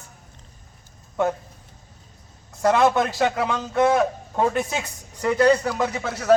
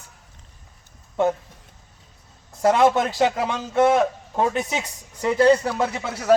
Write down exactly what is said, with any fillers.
पर सराव परीक्षा क्रमांक फोर्टी सिक्स सेहेचाळीस नंबरची परीक्षा